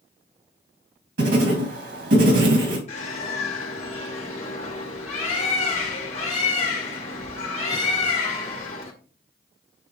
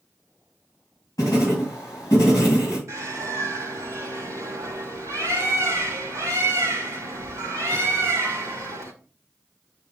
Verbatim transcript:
(no speech)